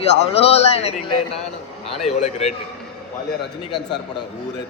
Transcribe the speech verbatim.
அவ்வளோலாம் எனக்கு இல்லை. நானும் நானே எவ்வளோ கிரேட்டு. வாலியா ரஜினிகாந்த் சார் படம் ஊரே